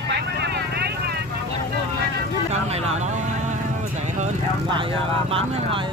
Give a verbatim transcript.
Trong này là nó rẻ hơn, lại bán ở ngoài